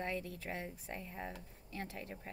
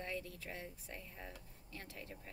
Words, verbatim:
anxiety drugs. I have antidepressants.